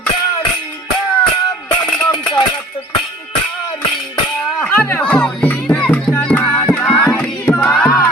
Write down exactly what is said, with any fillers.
अरे होली